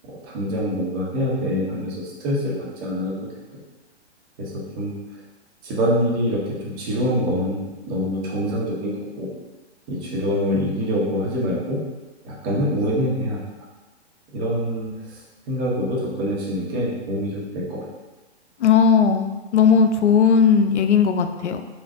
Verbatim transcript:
어 당장 뭔가 해야 돼 하면서 스트레스를 받지 않아도 되고요. 그래서 좀 집안일이 이렇게 좀 지루한 건 너무 정상적인 거고 이 지루함을 이기려고 하지 말고 '약간은 우회해야 한다.' 이런 생각으로 접근하시는 게 도움이 좀 될 것 같아요. 어 너무 좋은 얘기인 것 같아요.